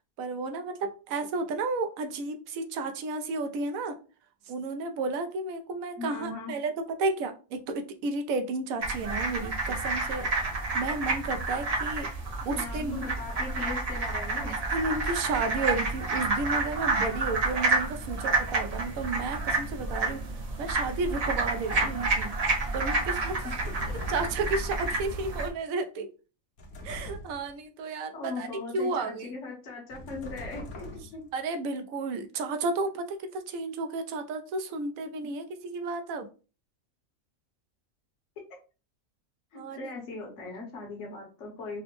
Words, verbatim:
पर वो ना मतलब ऐसा होता है ना, वो अजीब सी चाचियां सी होती है ना, उन्होंने बोला कि मेरे को, मैं हाँ कहाँ, हाँ। पहले तो पता है क्या, एक तो इतनी इरिटेटिंग चाची है ना वो मेरी, कसम से। मैं मन करता है कि उस हाँ दिन, वो काफी तेज से लग रहा है जिस ना। दिन उनकी शादी हो रही थी, उस दिन अगर मैं बड़ी होती और मुझे उनका फ्यूचर पता होता ना, तो मैं कसम से बता रही हूँ, मैं शादी रुकवा देती उनकी, पर उनके साथ चाचा की शादी नहीं होने देती। हाँ, नहीं तो यार पता नहीं ओहो, तेरी क्यों आ चाची गई। के साथ चाचा फंस गए। अरे बिल्कुल, चाचा तो पता है कितना चेंज हो गया, चाचा तो सुनते भी नहीं है किसी की बात अब। हाँ अरे नहीं। ऐसे ही होता है यार, शादी के बाद तो कोई